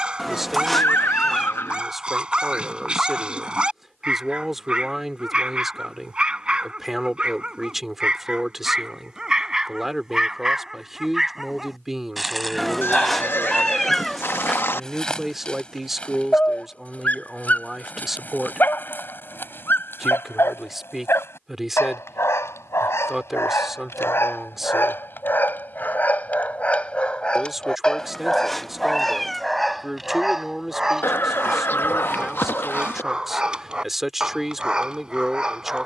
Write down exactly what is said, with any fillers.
was standing in his front parlor or sitting room, whose walls were lined with wainscoting of paneled oak reaching from floor to ceiling, the latter being crossed by huge molded beams only a little way. In a new place like these schools, there's only your own life to support. Jude could hardly speak, but he said, "I thought there was something wrong, Sue." Those which were extensive and stone-built grew two enormous beeches with smooth, moss-colored trunks, as such trees will only grow in chalk